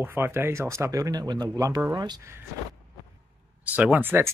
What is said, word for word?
or five days I'll start building it when the lumber arrives. So once that's